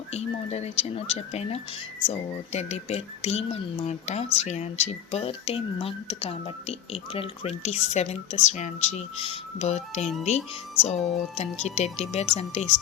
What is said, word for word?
ఏం ఆర్డర్ ఇచ్చానో చెప్పాను. So teddy bear theme అన్నమాట. శ్రేయాన్షి బర్త్డే మంత్ కాబట్టి April twenty seventh Shreyanshi birthday అండి. సో తనకి టెడ్డీ బేర్స్ అంటే ఇష్టం.